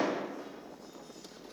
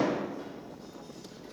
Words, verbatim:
(no speech)